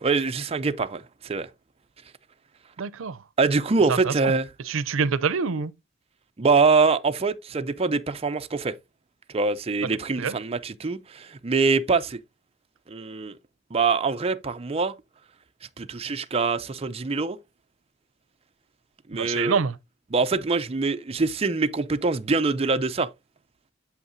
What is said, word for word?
Ouais, juste un guépard, ouais, c'est vrai. D'accord. Ah, du coup, en C'est fait, intéressant. euh, Et tu, tu gagnes pas ta vie ou? bah, en fait, ça dépend des performances qu'on fait. Tu vois, c'est les D'accord. primes de fin Ok. de match et tout, mais pas assez. On- Bah, en vrai, par mois, je peux toucher jusqu'à soixante-dix mille euros. Bah, Mais, c'est euh, énorme. bah, en fait, moi, je mets- j'estime mes compétences bien au-delà de ça.